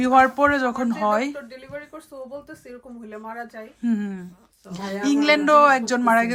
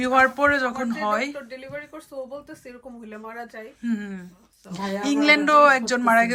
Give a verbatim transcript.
হওয়ার পরে যখন হয় ডেলিভারি করছে ও বলতেছে এরকম হইলে মারা যায়। হুম ইংল্যান্ডও একজন মারা